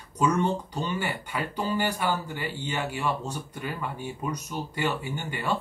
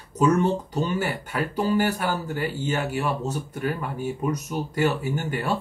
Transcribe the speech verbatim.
골목, 동네, 달동네 사람들의 이야기와 모습들을 많이 볼 수 되어 있는데요.